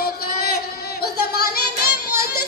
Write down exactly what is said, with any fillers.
उस जमाने में